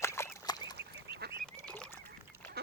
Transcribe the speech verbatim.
(no speech)